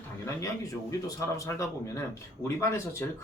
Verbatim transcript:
당연한 이야기죠. 우리도 사람 살다 보면은 우리 반에서 제일